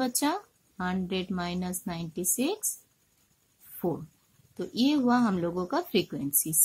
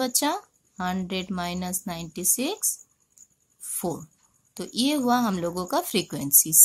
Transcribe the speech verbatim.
बचा hundred minus ninety six four. तो ये हुआ हम लोगों का फ्रीक्वेंसी।